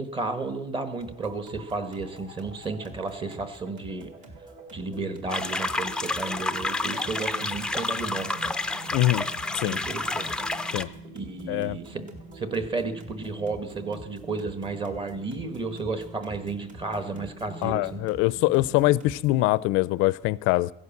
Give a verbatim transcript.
Um carro não dá muito pra você fazer assim, você não sente aquela sensação de, de liberdade, né, quando você tá indo. Isso eu gosto muito de andar de moto. Uhum, sim. sim. E é. você, você prefere tipo de hobby, você gosta de coisas mais ao ar livre ou você gosta de ficar mais dentro de casa, mais caseiro? Ah, assim? eu, sou, eu sou mais bicho do mato mesmo, eu gosto de ficar em casa.